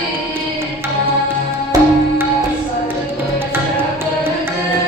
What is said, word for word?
(no speech)